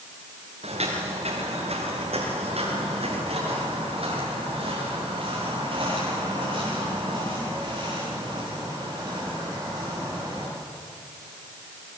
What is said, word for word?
(no speech)